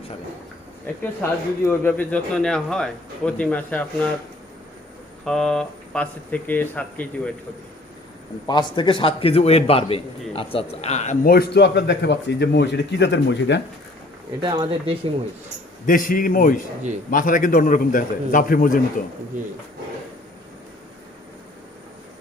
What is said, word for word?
একটা সার যদি ওইভাবে যত্ন নেওয়া হয় প্রতি মাসে আপনার পাঁচ থেকে সাত কেজি ওয়েট হবে। পাঁচ থেকে সাত কেজি ওয়েট বাড়বে। আচ্ছা আচ্ছা, মহিষ তো আপনার দেখতে পাচ্ছি যে মহিষ, এটা কি জাতের মহিষ? এটা এটা আমাদের দেশি মহিষ। দেশি মহিষ, মাথাটা কিন্তু অন্যরকম দেখা যায়, জাফরি মহিষের মতো। জি।